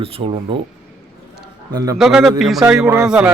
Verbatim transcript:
വിളിച്ചോളുണ്ടോ നല്ല പീസാക്കി കൊടുക്കാൻ സ്ഥലം